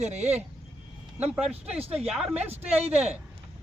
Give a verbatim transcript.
ನಮ್ಮ ಪ್ರಶ್ನೆ ಇಷ್ಟ, ಯಾರ ಮೇಲೆ ಸ್ಟೇ ಇದೆ?